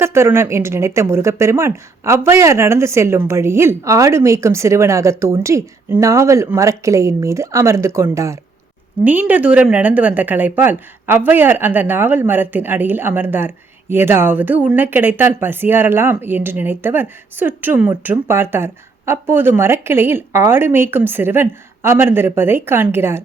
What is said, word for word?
தருணம் என்று நினைத்த முருகப்பெருமான் ஔவையார் நடந்து செல்லும் வழியில் ஆடு மேய்க்கும் சிறுவனாக தோன்றி நாவல் மரக்கிளையின் மீது அமர்ந்து கொண்டார். நீண்ட தூரம் நடந்து வந்த களைப்பால் ஔவையார் அந்த நாவல் மரத்தின் அடியில் அமர்ந்தார். ஏதாவது உண்ண கிடைத்தால் பசியாறலாம் என்று நினைத்தவர் சுற்றும் முற்றும் பார்த்தார். அப்போது மரக்கிளையில் ஆடு மேய்க்கும் சிறுவன் அமர்ந்திருப்பதை காண்கிறார்.